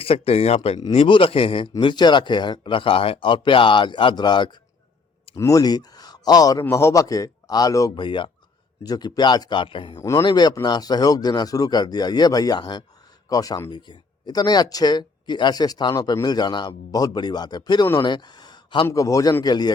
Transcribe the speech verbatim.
देख सकते हैं यहाँ पे नींबू रखे हैं, मिर्चा रखे हैं रखा है और प्याज, अदरक, मूली और महोबा के आलोक भैया जो कि प्याज काट रहे हैं, उन्होंने भी अपना सहयोग देना शुरू कर दिया। ये भैया हैं कौशाम्बी के, इतने अच्छे कि ऐसे स्थानों पे मिल जाना बहुत बड़ी बात है। फिर उन्होंने हमको भोजन के लिए